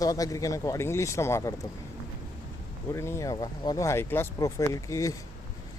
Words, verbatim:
దగ్గరికి నాకు వాడు ఇంగ్లీష్లో మాట్లాడతాడు. ఊరి నీ వాడు హై క్లాస్ ప్రొఫైల్కి